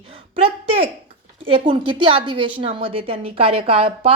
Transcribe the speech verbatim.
प्रत्येक एकूण किती अधिवेशनामध्ये त्यांनी कार्यकाळ